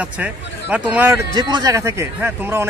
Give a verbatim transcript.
আছে বা তোমার যে কোনো জায়গা থেকে, হ্যাঁ তোমরা অনেক